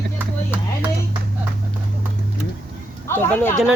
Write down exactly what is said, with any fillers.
तो चलो